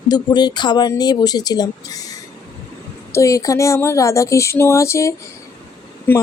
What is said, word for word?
দুপুরের খাবার নিয়ে বসেছিলাম। তো এখানে আমার রাধাকৃষ্ণ আছে,